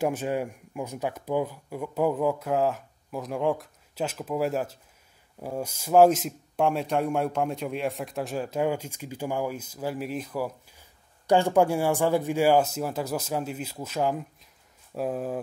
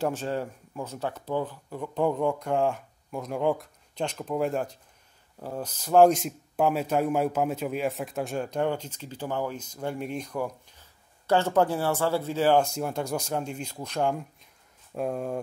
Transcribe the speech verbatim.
Tam, že možno tak pol, pol roka, možno rok, ťažko povedať. Svaly si pamätajú, majú pamäťový efekt, takže teoreticky by to malo ísť veľmi rýchlo. Každopádne na záver videa si len tak zo srandy vyskúšam